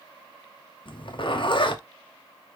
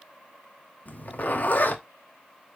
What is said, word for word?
(no speech)